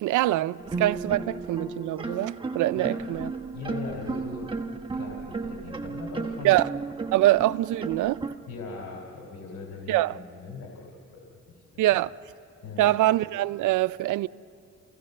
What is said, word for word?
In Erlangen. Ist gar nicht so weit weg von München, glaube ich, oder? Oder in der Ecke mehr. Ja, aber auch im Süden, ne? Ja. Ja. Da waren wir dann äh, für Annie.